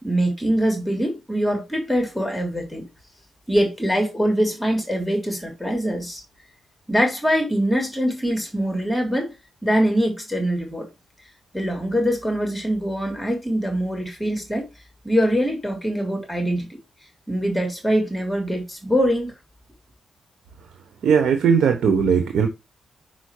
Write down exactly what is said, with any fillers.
making us believe we are prepared for everything. Yet life always finds a way to surprise us. That's why inner strength feels more reliable than any external reward. The longer this conversation go on, I think the more it feels like we are really talking about identity. Maybe that's why it never gets boring. Yeah, I feel that too. Like, you know,